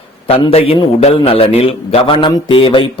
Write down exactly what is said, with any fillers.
தந்தையின் உடல் நலனில் கவனம் தேவை.